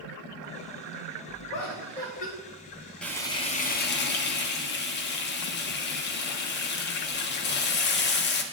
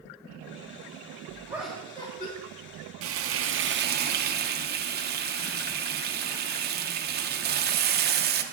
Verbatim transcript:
(no speech)